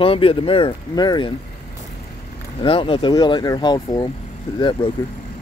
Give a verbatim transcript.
Columbia to Mar Marion, and I don't know if they will. I ain't never hauled for them. That broker.